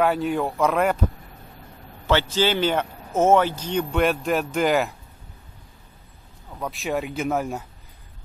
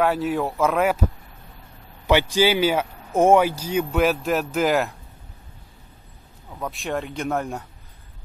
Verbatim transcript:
рэп по теме о гэ бэ дэ дэ. Вообще оригинально.